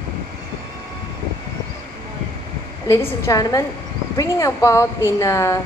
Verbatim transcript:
Ladies and gentlemen, bringing about in uh,